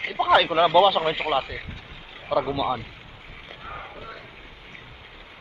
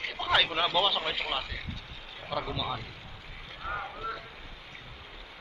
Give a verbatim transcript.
Ipakain ko na, bawasan ko yung tsokolate para gumaan.